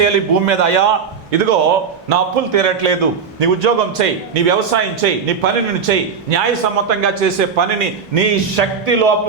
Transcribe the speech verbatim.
భూమి మీద, అయ్యా ఇదిగో నా అప్పులు తీరట్లేదు, నీ ఉద్యోగం చేయి, నీ వ్యవసాయం చేయి, నీ పనిని చేయి, న్యాయసమ్మతంగా చేసే పనిని నీ శక్తి లోపల